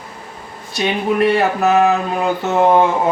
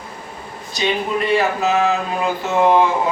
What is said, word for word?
চেইনগুলি আপনার মূলত